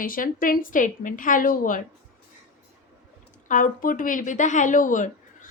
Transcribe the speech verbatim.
print statement hello world. Output will be the hello world.